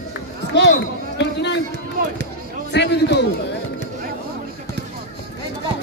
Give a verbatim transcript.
Score forty-nine seventy-two.